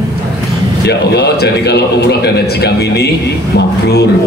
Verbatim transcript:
Ya Allah, jadi kalau umroh dan haji kami ini mabrur.